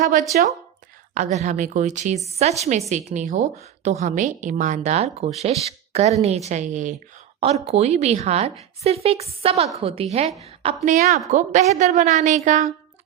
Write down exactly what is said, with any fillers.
था बच्चों, अगर हमें कोई चीज़ सच में सीखनी हो तो हमें ईमानदार कोशिश करनी चाहिए और कोई भी हार सिर्फ एक सबक होती है अपने आप को बेहतर बनाने का।